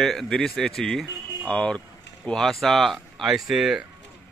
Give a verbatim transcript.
दृश्य अछि और कुहासा ऐसे